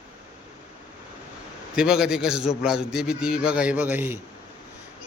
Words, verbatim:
ते बघा ते कसं झोपलं अजून, ते बी ती बी बघा, हे बघा हे